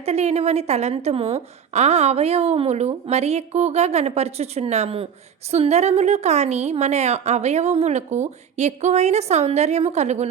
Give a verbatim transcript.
లేనివని తలంతుమో ఆ అవయవములు మరి ఎక్కువగా గనపరుచుచున్నాము. సుందరములు కాని మన అవయవములకు ఎక్కువైన సౌందర్యము కలుగును.